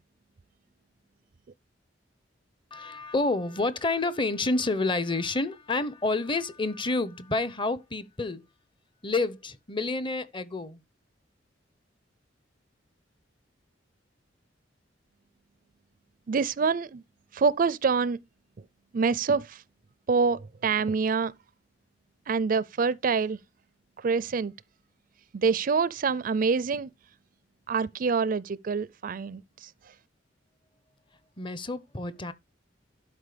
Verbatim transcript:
Oh, what kind of ancient civilization? I'm always intrigued by how people lived millennia ago. This one focused on Mesopotamia and the Fertile Crescent. They showed some amazing archaeological finds. Mesopotamia.